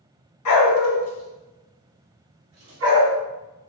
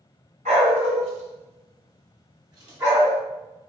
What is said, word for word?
(no speech)